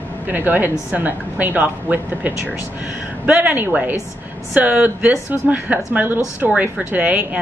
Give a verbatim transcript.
I'm gonna go ahead and send that complaint off with the pictures. But anyways, so this was my, that's my little story for today. And